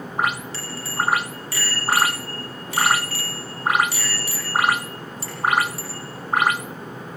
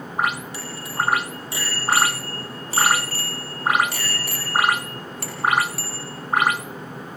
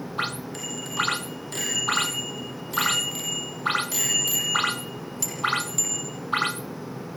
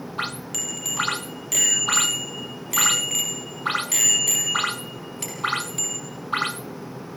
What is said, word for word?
(no speech)